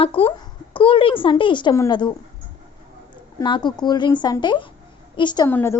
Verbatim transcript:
నాకు cool drinks అంటే ఇష్టం ఉండదు నాకు కూల్ డ్రింక్స్ అంటే ఇష్టం ఉండదు